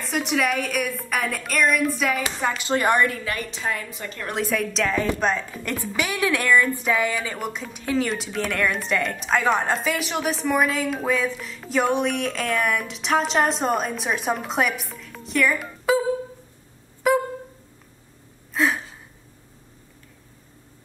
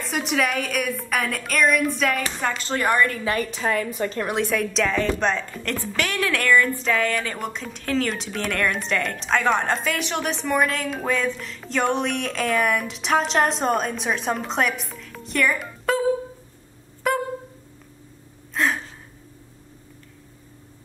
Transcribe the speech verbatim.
So today is an errands day. It's actually already nighttime, so I can't really say day, but it's been an errands day and it will continue to be an errands day. I got a facial this morning with Yoli and Tatcha, so I'll insert some clips here. Boop, boop.